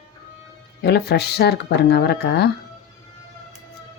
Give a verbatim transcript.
எவ்வளோ ஃப்ரெஷ்ஷாக இருக்குது பாருங்கள் அவரைக்காய்.